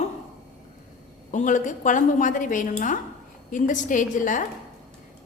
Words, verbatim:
உங்களுக்கு குழம்பு மாதிரி வேணும்னா இந்த ஸ்டேஜில்